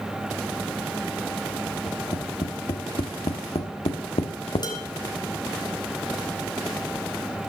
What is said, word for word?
(no speech)